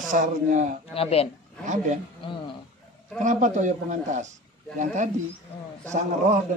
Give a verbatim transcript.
dasarnya ngaben. Ngaben. Hmm. Kenapa toyo pengentas? Yang tadi, sang roh